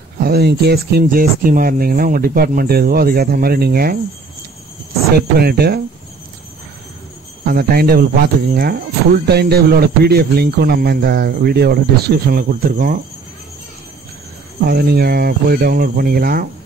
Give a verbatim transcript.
அதாவது நீங்கள் K scheme J ஸ்கீமாக இருந்தீங்கன்னா உங்கள் டிபார்ட்மெண்ட் எதுவோ அதுக்கேற்ற மாதிரி நீங்கள் செட் பண்ணிவிட்டு அந்த டைம் டேபிள் பார்த்துக்குங்க. ஃபுல் டைம் டேபிளோட பிடிஎஃப் லிங்க்கும் நம்ம இந்த வீடியோவோட டிஸ்கிரிப்ஷனில் கொடுத்துருக்கோம். அதை நீங்கள் போய் டவுன்லோட் பண்ணிக்கலாம்.